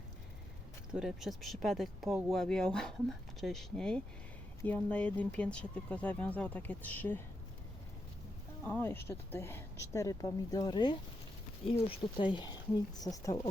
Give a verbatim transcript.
które przez przypadek poogławiałam wcześniej i on na jednym piętrze tylko zawiązał takie trzy, o jeszcze tutaj cztery pomidory i już tutaj nic został